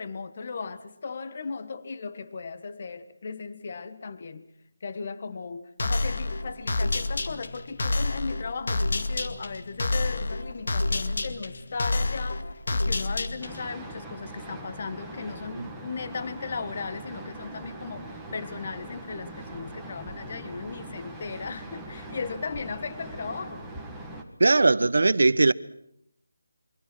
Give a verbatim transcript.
remoto lo haces todo en remoto y lo que puedas hacer presencial también te ayuda como a facilitar ciertas cosas, porque incluso en, en mi trabajo yo he sentido a veces esas limitaciones de no estar allá y que uno a veces no sabe muchas cosas que están pasando, que no son netamente laborales, sino que son también como personales entre las personas que trabajan allá y uno ni se entera, y eso también afecta el trabajo. Claro, totalmente, viste, la